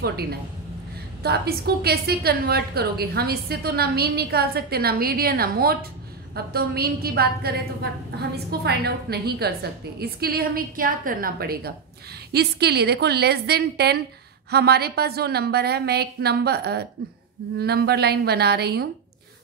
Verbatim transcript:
Forty nine. तो आप इसको कैसे कन्वर्ट करोगे? हम इससे तो ना मीन निकाल सकते, ना मीडियन, ना मोड। अब तो मीन की बात करें तो हम इसको फाइंड आउट नहीं कर सकते। इसके लिए हमें क्या करना पड़ेगा? इसके लिए देखो लेस देन टेन हमारे पास जो नंबर है, मैं एक नंबर नंबर लाइन बना रही हूं।